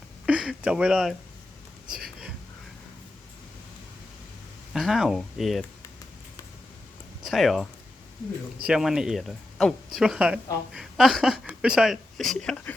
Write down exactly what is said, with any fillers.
จำไม่ได้อ้าวเอ็ดใช่เหรอเชื่อมั่นในเอ็ดเลยเอ้าช่วยไม่ใช่